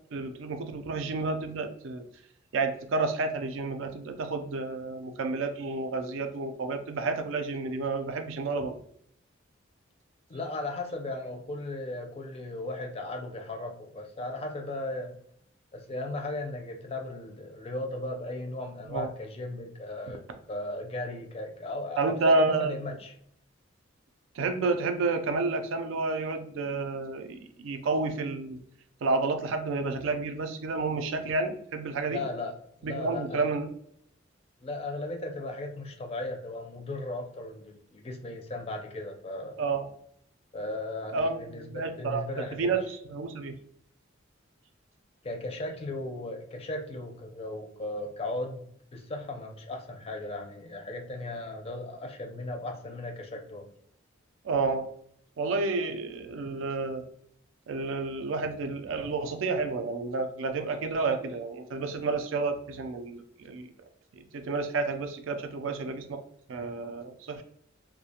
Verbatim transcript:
المفروض تروح الجيم بقى تبدا يعني تكرس حياتها للجيم بقى، تبدا تاخد مكملات ومغذيات ومقويات، تبقى حياتها كلها جيم. دي ما بحبش ان انا ابطل. لا على حسب يعني، كل كل واحد عقله بيحركه، بس على حسب بقى. بس اهم حاجه انك تلعب الرياضه بقى باي نوع من انواع، كجيم كجري ك او انت مثلا الماتش. تحب تحب كمال الاجسام اللي هو يقعد يقوي في في العضلات لحد ما يبقى شكلها كبير بس كده، المهم الشكل يعني؟ تحب الحاجه دي؟ لا لا بيج رام والكلام. لا اغلبيتها تبقى حاجات مش طبيعيه، تبقى مضره اكتر لجسم الانسان بعد كده. ف اه ف اه بالنسبه بالنسبه لي في ناس مهووسه بيها كشكل وكشكل وكعود بالصحه، ما مش احسن حاجه يعني. حاجات تانية ده اشهر منها واحسن منها كشكل. اه والله ال ال الواحد الوسطيه حلوه يعني، لا تبقى كده ولا كده يعني. انت بس تمارس رياضه بحيث ان تمارس حياتك بس كده بشكل كويس، يبقى جسمك صحي.